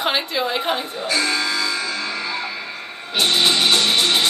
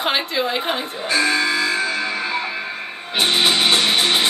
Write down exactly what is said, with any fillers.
Kan inte jag, jag kan inte jag.